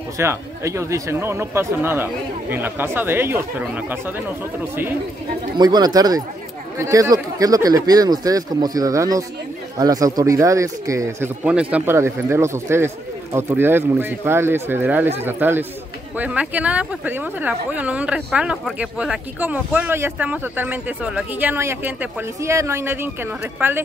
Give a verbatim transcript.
O sea, ellos dicen, no, no pasa nada. En la casa de ellos, pero en la casa de nosotros sí. Muy buena tarde. ¿Qué es lo que, qué es lo que le piden ustedes como ciudadanos a las autoridades que se supone están para defenderlos a ustedes? Autoridades municipales, federales, estatales. Pues más que nada pues pedimos el apoyo, no un respaldo, porque pues aquí como pueblo ya estamos totalmente solos. Aquí ya no hay agente de policía, no hay nadie que nos respalde